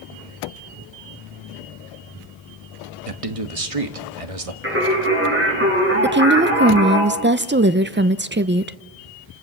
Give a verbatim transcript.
Into the street, and as the... The Kingdom of Cornwall was thus delivered from its tribute.